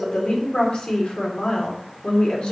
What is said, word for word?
the leading rock sea for a mile when we observe